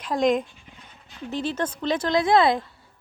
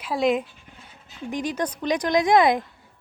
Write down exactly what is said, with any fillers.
খেলে। দিদি তো স্কুলে চলে যায়।